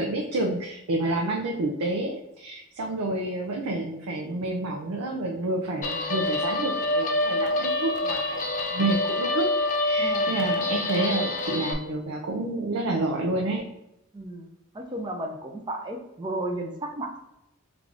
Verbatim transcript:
biết chừng để mà làm ăn cho tử tế, xong rồi vẫn phải phải mềm mỏng nữa, rồi vừa phải vừa phải rắn được phải rắn đến lúc mà phải mềm cũng lúc. Thế là em thấy là chị làm được và cũng rất là giỏi luôn đấy. Ừ. Nói chung là mình cũng phải vừa nhìn sắc mặt